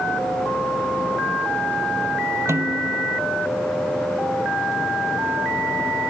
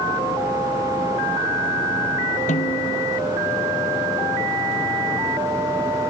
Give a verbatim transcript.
(no speech)